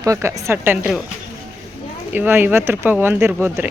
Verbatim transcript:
ರೂಪಾಯಿ ಸಟ್ ಅನ್ರಿ ಇವ ಐವತ್ತು ರೂಪಾಯಿ ಒಂದಿರ್ಬೋದು ರೀ.